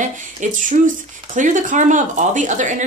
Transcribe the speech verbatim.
It's truth. Clear the karma of all the other energy